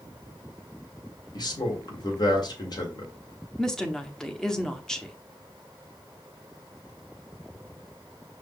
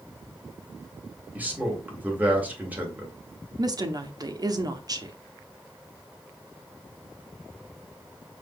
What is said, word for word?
He smoked with a vast contentment. Mister Knightley, is not she?